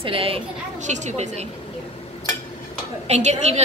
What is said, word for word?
Today, she's too busy. And get even